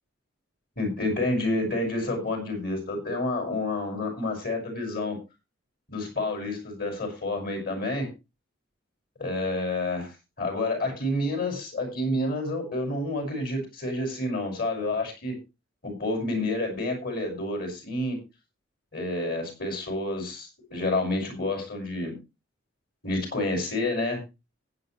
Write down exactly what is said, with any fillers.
Entendi, entendi seu ponto de vista. Eu tenho uma, uma, uma certa visão dos paulistas dessa forma aí também. É, agora, aqui em Minas, aqui em Minas eu, eu não acredito que seja assim, não, sabe? Eu acho que o povo mineiro é bem acolhedor, assim, é, as pessoas geralmente gostam de, de te conhecer, né?